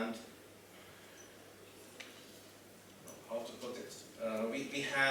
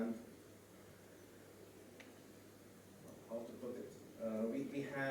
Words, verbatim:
how to put it? Uh, we, we had